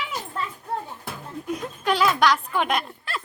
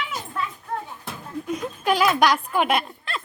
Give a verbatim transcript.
বাসকটা